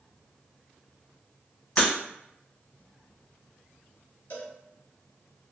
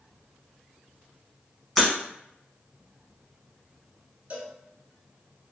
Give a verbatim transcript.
(no speech)